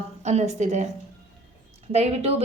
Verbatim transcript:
ಅನ್ನಿಸ್ತಿದೆ. ದಯವಿಟ್ಟು